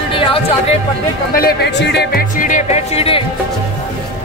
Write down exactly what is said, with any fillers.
आओ चादरें पर्दे कमले बेडशीटें बेडशीटें बेडशीटें